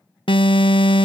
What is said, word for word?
(no speech)